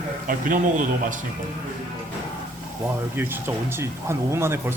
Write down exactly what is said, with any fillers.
아 그냥 먹어도 너무 맛있으니까. 와 여기 진짜 온지 한 오 분 만에 벌써